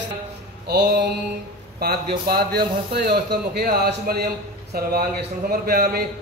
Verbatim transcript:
ओम पाद्योपाद्यम हस्तयोस्तमुखे आशुमनियम सर्वांगे समर्पयामि।